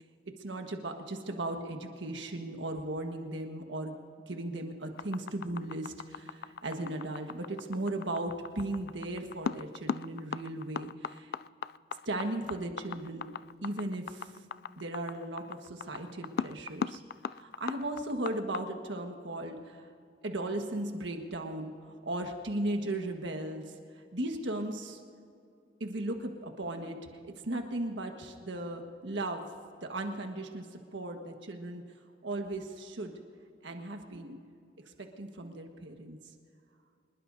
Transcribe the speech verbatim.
It's not about, just about education or warning them or giving them a things to do list as an adult, but it's more about being there for their children in a real way, standing for their children even if there are a lot of societal pressures. I have also heard about a term called adolescence breakdown or teenager rebels. These terms, if we look upon it, it's nothing but the love, the unconditional support that children always should and have been expecting from their parents.